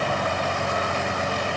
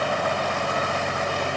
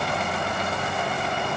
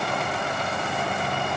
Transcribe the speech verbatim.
(no speech)